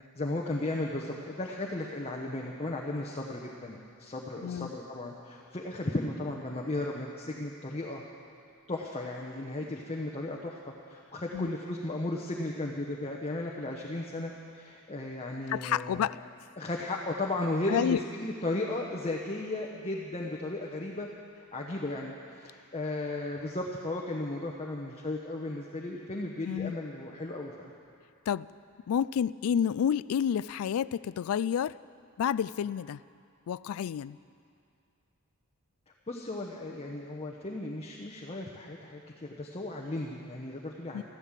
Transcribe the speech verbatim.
زي ما هو كان بيعمل بالضبط، ده الحاجات اللي ك اللي علّماني، وكمان علّمني الصبر جدًا، الصبر إمم. الصبر طبعًا، وفي آخر الفيلم طبعًا لمّا بيهرب من السجن بطريقة تحفة، يعني نهاية الفيلم طريقة تحفة، وخَد إمم. كل فلوس مأمور السجن اللي كان بيد بي بيعملها في العشرين سَنة، آآ خَد يعني حقّه بقى. خَد حقّه طبعًا وهرب من أيوه. السجن بطريقة ذكية جدًا، بطريقة غريبة عجيبة يعني. آآ بالضبط، فهو كان الموضوع فعلًا شيّق أوي بالنسبة لي، الفيلم بيدّي إمم. أمل وحلو أوي فعلًا. طَب ممكن إيه نقول إيه اللي في حياتك اتغيّر بعد الفيلم ده واقعيًا؟ بُصّي، هو الح يعني هو الفيلم مش مش غيّر في حياتي حاجات كتيرة، بس هو علّمني، يعني تقدري تقولي ع إمم.